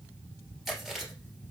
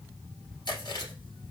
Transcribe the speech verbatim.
(no speech)